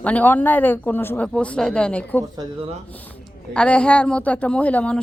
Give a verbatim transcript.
মানে অন্যায়ের কোনো সময় প্রশ্রয় দেয় নাই খুব। আরে হ্যাঁ মতো একটা মহিলা মানুষ